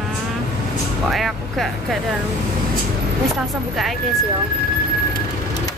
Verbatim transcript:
Pokoknya aku gak gak dalam. Wis langsung buka aja guys ya.